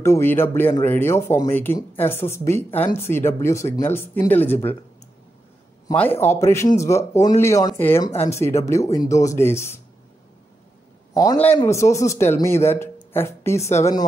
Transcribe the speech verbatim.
to V W N radio for making S S B and C W signals intelligible. My operations were only on A M and C W in those days. Online resources tell me that F T seven